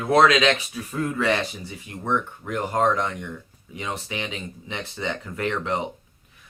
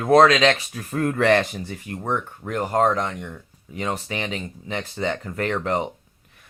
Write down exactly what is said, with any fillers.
Rewarded extra food rations if you work real hard on your, you know, standing next to that conveyor belt.